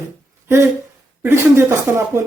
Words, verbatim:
हे प्रिडिक्शन देत असताना आपण